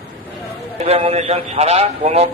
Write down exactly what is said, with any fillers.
ছাড়া কোনো